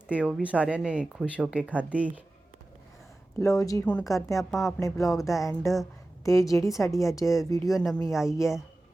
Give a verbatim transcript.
ਤੇ ਉਹ ਵੀ ਸਾਰਿਆਂ ਨੇ ਖੁਸ਼ ਹੋ ਕੇ ਖਾਧੀ। ਲਓ ਜੀ, ਹੁਣ ਕਰਦੇ ਆਪਾਂ ਆਪਣੇ ਵਲੌਗ ਦਾ ਐਂਡ। ਤੇ ਜਿਹੜੀ ਸਾਡੀ ਅੱਜ ਵੀਡੀਓ ਨਵੀਂ ਆਈ ਹੈ